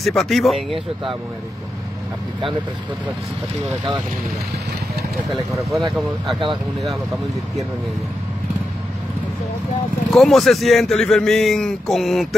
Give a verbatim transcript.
participativo. En eso estamos, Erico, aplicando el presupuesto participativo de cada comunidad. Lo que le corresponde a cada comunidad lo estamos invirtiendo en ella. ¿Cómo se siente, Luis Fermín, con